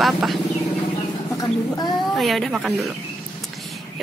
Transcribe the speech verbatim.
Apa? Makan dulu ah. Oh ya udah makan dulu.